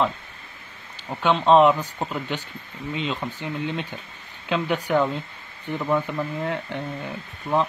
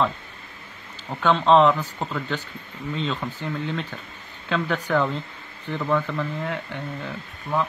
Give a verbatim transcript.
وكم ار نصف قطر الديسك مية وخمسين ملم. كم بدها تساوي؟ صفر فاصلة ثمانية تطلع